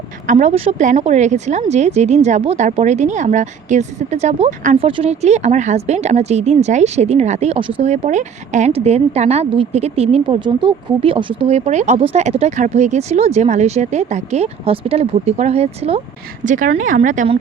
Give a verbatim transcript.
আমরা অবশ্য প্ল্যানও করে রেখেছিলাম যে যেদিন যাব তারপরের দিনই আমরা কেএলসিসিতে যাব। আনফর্চুনেটলি আমার হাজব্যান্ড আমরা যেই দিন যাই সেদিন রাতেই অসুস্থ হয়ে পড়ে অ্যান্ড দেন টানা দুই থেকে তিন দিন পর্যন্ত খুবই অসুস্থ হয়ে পড়ে। অবস্থা এতটাই খারাপ হয়ে গিয়েছিল যে মালয়েশিয়াতে তাকে হসপিটালে ভর্তি করা হয়েছিল, যে কারণে আমরা তেমন